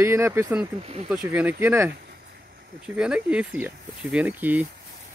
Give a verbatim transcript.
Aí, né, pensando que não tô te vendo aqui, né? Tô te vendo aqui, filha. Tô te vendo aqui.